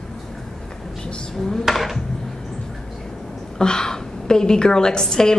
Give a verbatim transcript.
Just one. Oh, baby girl exhale.